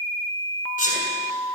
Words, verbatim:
(no speech)